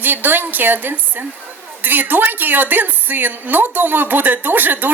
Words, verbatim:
Дві доньки, один син. Дві доньки і один син. Ну, думаю, буде дуже-дуже